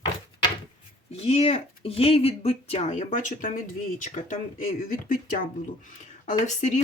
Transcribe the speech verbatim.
Є, є відбиття. Я бачу, там і двічка, там відбиття було. Але все рівно